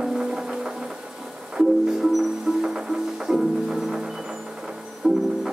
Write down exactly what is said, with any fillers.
(no speech)